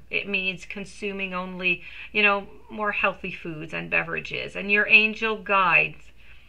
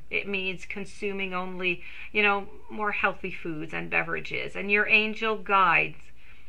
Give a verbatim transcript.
It means consuming only, you know, more healthy foods and beverages. And your angel guides